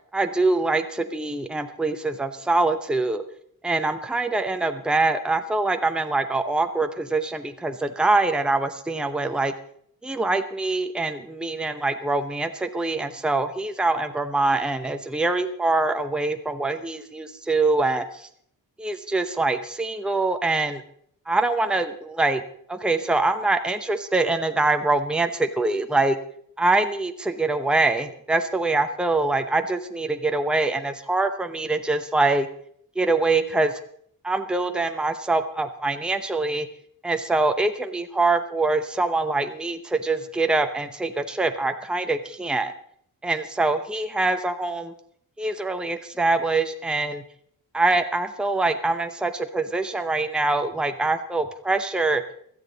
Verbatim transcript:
I do like to be in places of solitude. And I'm kind of in a bad, I feel like I'm in like an awkward position because the guy that I was staying with, like, he liked me and meaning like romantically. And so he's out in Vermont and it's very far away from what he's used to. And he's just like single. And I don't want to, like, okay, so I'm not interested in a guy romantically. Like, I need to get away. That's the way I feel. Like, I just need to get away. And it's hard for me to just like get away because I'm building myself up financially. And so it can be hard for someone like me to just get up and take a trip. I kind of can't. And so he has a home, he's really established. And I, I feel like I'm in such a position right now. Like, I feel pressure